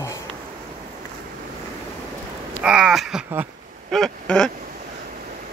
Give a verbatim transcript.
Ah!